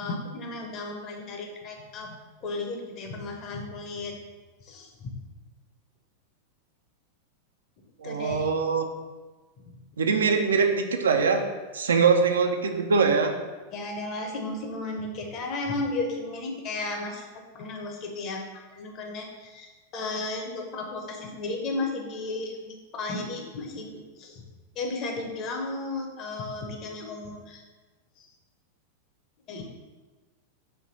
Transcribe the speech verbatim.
apa sih namanya, udah mempelajari track up kulit gitu ya, permasalahan kulit. Itu deh. Oh, jadi mirip-mirip dikit lah ya, senggol-senggol dikit gitu lah ya. Ya ada lah singgung-singgungan dikit, karena emang biokimia ini kayak masih terkenal luas gitu ya. Karena uh, untuk fakultasnya sendiri dia masih di I P A, jadi masih ya bisa dibilang uh, bidang yang umum. Okay.